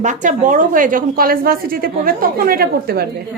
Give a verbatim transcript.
বাচ্চা বড় হয়ে যখন কলেজ ভার্সিটিতে পড়বে তখন এটা পড়তে পারবে।